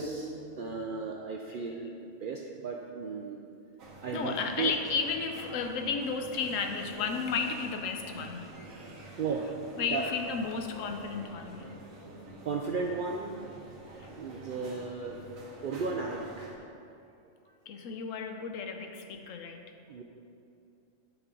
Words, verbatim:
uh, I feel best, but mm, I No, I, I like even if uh, within those three language, one might be the best one, oh, where you feel the that most confident one. confident one, the Urdu and Arabic. Okay, so you are a good Arabic speaker, right?